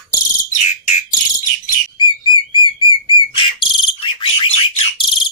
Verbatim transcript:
(no speech)